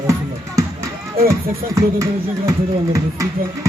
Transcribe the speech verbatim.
Evet, seksen kiloda derece Grand Prix devam ediyoruz. Lütfen